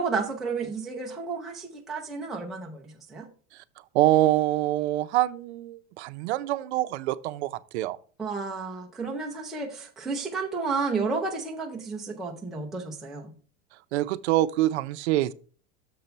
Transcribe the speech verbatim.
그러고 나서 그러면 이직을 성공하시기까지는 얼마나 걸리셨어요? 어 한 반년 정도 걸렸던 것 같아요. 와 그러면 사실 그 시간 동안 여러 가지 생각이 드셨을 것 같은데 어떠셨어요? 네 그쵸. 그 당시에